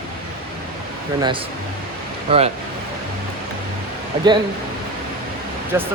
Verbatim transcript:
Very nice. All right. Again,